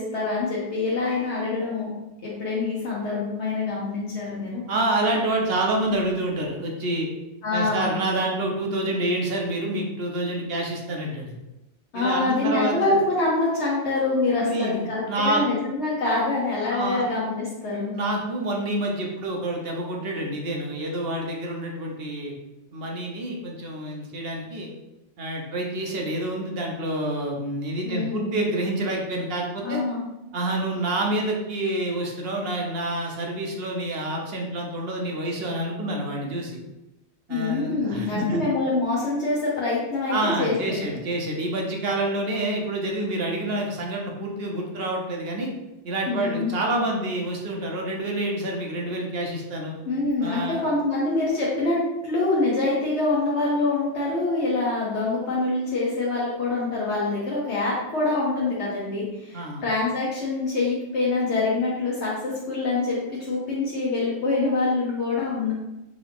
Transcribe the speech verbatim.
ఇస్తారా అని చెప్పి ఇలా ఆయన అడగడము ఎప్పుడైనా ఈ సందర్భమైన గమనించారా మీరు? ఆ! అలాంటి వాళ్ళు చాలా మంది అడుగుతూ ఉంటారు. వచ్చి ఆహ్, సార్ నా ఆ! దాంట్లో టూ థౌసండ్ ఎయండి సార్ మీరు. మీకు టూ థౌసండ్ క్యాష్ ఇస్తానంటాడు. ఆ! ఇలా అన్న అది తర్వాత ఎంతవరకు నమ్మొచ్చంటారు? అది మీరసలది నా కరెక్ట్‌గా నిజంగా కాదా అని ఎలాగా ఆ! గమనిస్తారు? నాకు మొన్న ఈ మధ్య ఎప్పుడో ఒకడు దెబ్బ కొట్టాడండి ఇదేను. ఏదో వాడి దగ్గర ఉన్నటువంటి మనీని కొంచెం ఇది చేయడానికి ఆహ్, ట్రై చేశాడు. ఏదో ఉంది దాంట్లో హ్మ్, ఇది నేను హ్మ్. పూర్తిగా గ్రహించలేకపోయాను. కాకపోతే ఆహా! ఆహా! నువ్వు నా మీదకి వస్తున్నావు. నా నా సర్వీస్‌లో నీ ఆబ్సెంట్‌లంత ఉండదు నీ వయసు అని అనుకున్నాను వాడిని చూసి. ఆహ్, హుహు. అంటే మిమ్మల్ని మోసం చేసే ప్రయత్నం ఆ! అయితే చేశారు. చేశాడు. చేశాడు. ఈ మధ్య కాలంలోనే ఇప్పుడు జరిగింది మీరు అడిగిన నాకు సంఘటన పూర్తిగా గుర్తు రావట్లేదు గానీ, ఇలాంటి వాళ్ళు హ్మ్. చాలా మంది వస్తూ ఉంటారు. రెండు వేలు ఇయ్యండి సార్ మీకు రెండు వేలు క్యాష్ ఇస్తాను. హ్మ్. అంటే ఆహ్, కొంతమంది మీరు చెప్పినట్లు నిజాయితీగా ఉన్నవాళ్ళు ఉంటారు. ఇలా దొంగ పనులు చేసేవాళ్ళు కూడా ఉంటారు. వాళ్ళ దగ్గర ఒక యాప్ కూడా ఉంటుంది కదండీ! ఆ! ట్రాన్సాక్షన్ చేయకపోయినా జరిగినట్లు సక్సెస్‌ఫుల్ అని చెప్పి చూపించి వెళ్ళిపోయిన వాళ్ళు కూడా ఉన్నారు.